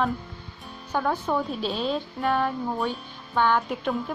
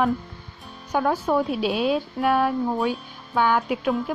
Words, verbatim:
Sau đó sôi thì để nguội và tiệt trùng cái